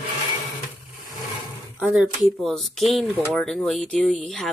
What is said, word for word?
other people's game board, and what you do, you have